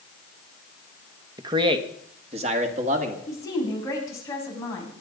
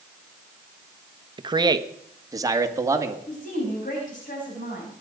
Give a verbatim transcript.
Create. Desireth the loving. Deceiving and great distress of mind.